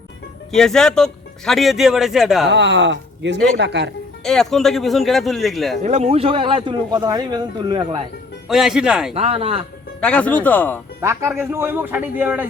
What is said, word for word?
কি আছে তো শাড়িয়ে দিয়ে বেড়েছে এটা হ্যাঁ গেছলো টাকার এই এখন থেকে বেতন কেটে তুলি দেখলে এগুলা মুই সব একলাই তুললু কত শাড়ি বেতন তুললু একলাই ওই আসি নাই না না টাকা ছিল তো টাকার গেছলো ওই মুখ শাড়ি দিয়ে বেড়াইছে